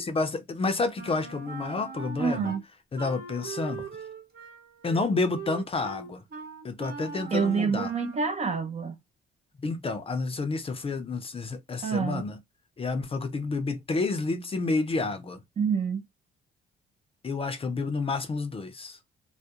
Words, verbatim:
bastante. Mas sabe o que eu acho que é o meu maior problema? Uhum. Eu tava pensando, eu não bebo tanta água. Eu tô até tentando Eu bebo mudar. muita água. Então, a nutricionista, eu fui essa essa Ah, semana, e ela me falou que eu tenho que beber três litros e meio de água. uhum. Eu acho que eu bebo no máximo os dois.